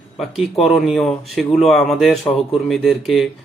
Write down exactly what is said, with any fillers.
বা কী করণীয় সেগুলো আমাদের সহকর্মীদেরকে